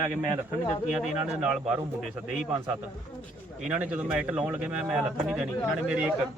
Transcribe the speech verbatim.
ਕਿ ਮੈਂ ਲੱਥਣ ਨਹੀਂ ਦਿੱਤੀਆਂ ਤੇ ਇਹਨਾਂ ਨੇ ਨਾਲ ਬਾਹਰੋਂ ਮੁੰਡੇ ਸੱਦੇ ਹੀ ਪੰਜ ਸੱਤ। ਇਹਨਾਂ ਨੇ ਜਦੋਂ ਮੈਂ ਇੱਟ ਲਾਉਣ ਲੱਗੇ ਮੈਂ ਮੈਂ ਲੱਥਣ ਨਹੀਂ ਦੇਣੀ। ਇਹਨਾਂ ਨੇ ਮੇਰੇ ਇੱਕ